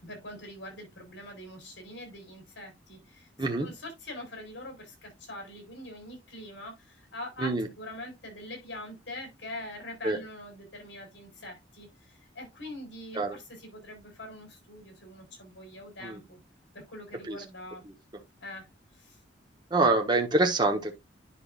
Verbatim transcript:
per quanto riguarda il problema dei moscerini e degli insetti. Si Mhm. consorziano fra di loro per scacciarli, quindi ogni clima ha, ha Mm. sicuramente delle piante che Sì, repellono determinati insetti e quindi chiaro. forse si potrebbe fare uno studio se uno c'ha voglia o Mm. tempo per quello che Capisco, riguarda... capisco. Eh. No, vabbè, interessante.